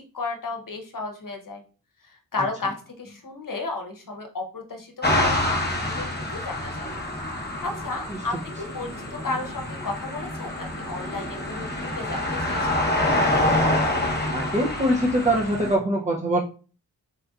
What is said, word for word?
ঠিক করাটাও বেশ সহজ হয়ে যায়। কারো আচ্ছা। কাছ থেকে শুনলে অনেক সময় অপ্রত্যাশিত কোনো দিকগুলো কিন্তু জানা যায়। আচ্ছা, বুঝতে আপনি কি পেরেছি। পরিচিত কারো সঙ্গে কথা বলেছেন নাকি অনলাইনে কোনো গ্রুপে জানতে চেয়েছেন? আগে পরিচিত কারো সাথে কখনো কথা বলা